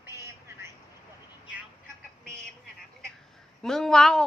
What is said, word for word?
มึงเว้า